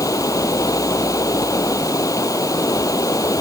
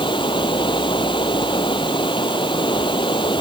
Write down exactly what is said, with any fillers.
(no speech)